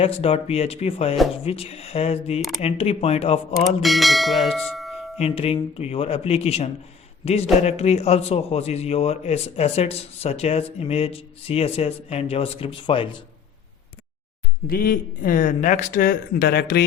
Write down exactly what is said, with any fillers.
index.php file which has the entry point of all the requests entering to your application. This directory also houses your assets such as image, C S S and JavaScript files. The uh, next uh, directory